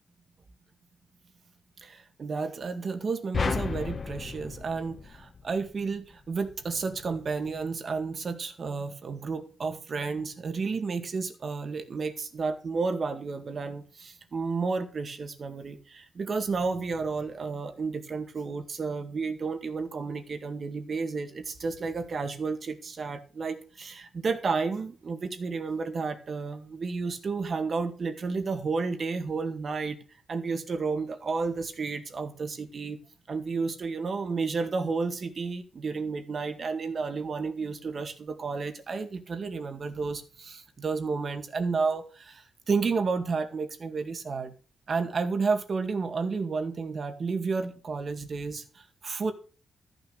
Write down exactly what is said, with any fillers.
That's uh, th- those memories are very precious, and I feel with uh, such companions and such uh, f- a group of friends really makes this uh, li- makes that more valuable and more precious memory, because now we are all uh, in different routes. Uh, we don't even communicate on daily basis. It's just like a casual chit chat. Like the time which we remember that uh, we used to hang out literally the whole day, whole night, and we used to roam the, all the streets of the city, and we used to you know measure the whole city during midnight, and in the early morning we used to rush to the college. I literally remember those those moments, and now thinking about that makes me very sad. And I would have told him only one thing, that live your college days full,